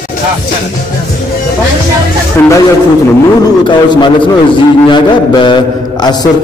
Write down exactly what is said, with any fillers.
እንዳያችሁት ነው ሙሉ እቃዎች ማለት ነው እዚህኛ ጋር በ10